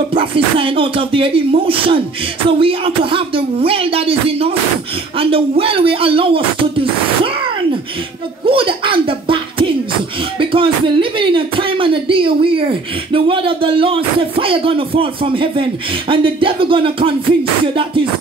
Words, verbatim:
prophesying out of their emotion. So we have to have the well that is in us, and the well will allow us to discern the good and the bad things, because we're living in a time and a day where the word of the Lord said fire gonna fall from heaven, and the devil gonna convince you that is